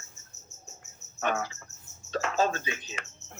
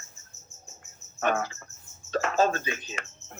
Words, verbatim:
हाँ, तो अब देखिए